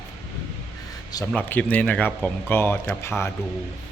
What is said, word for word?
สำหรับคลิปนี้นะครับผมก็จะพาดู